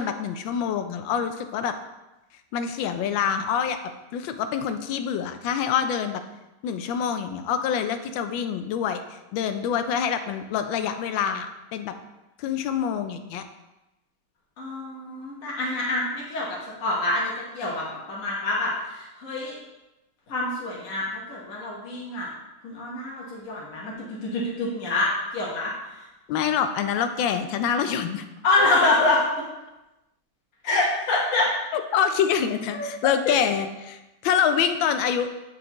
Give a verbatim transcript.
แบบหนึ่งชั่วโมงแล้วอ้อรู้สึกว่าแบบมันเสียเวลาอ้ออยากแบบรู้สึกว่าเป็นคนขี้เบื่อถ้าให้อ้อเดินแบบหนึ่งชั่วโมงอย่างเงี้ยอ้อก็เลยเลือกที่จะวิ่งด้วยเดินด้วยเพื่อให้แบบมันลดระยะเวลาเป็นแบบครึ่งชั่วโมงอย่างเงี้ยอ๋อแต่อันนั้นอะไม่เกี่ยวกับสปอร์ตละอันนี้จะเกี่ยวกับประมาณว่าแบบเฮ้ยความสวยงามถ้าเกิดว่าเราวิ่งอ่ะคุณอ้อหน้าเราจะหย่อนไหมมันตุบตุบตุบตุบตุบเนี้ยเกี่ยวปะไม่หรอกอันนั้นเราแก่ถ้าหน้าเราหย่อนอ๋อเหรออ้อคิดอย่างนั้นนะเราแก่ถ้าเราวิ่งตอนอายุ